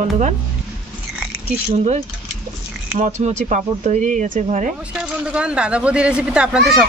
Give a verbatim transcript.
বন্ধুগণ কি সুন্দর মচমচি পাপড় তৈরি হয়ে গেছে ঘরে। নমস্কার বন্ধুগণ, দাদা বৌদি রেসিপিতে আপনাদের